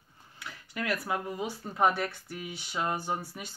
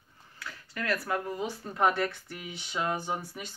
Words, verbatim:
Ich nehme jetzt mal bewusst ein paar Decks, die ich äh, sonst nicht